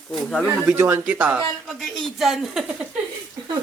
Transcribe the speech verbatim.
Oh, sabi mo, videohan kita. Mag-iidyan.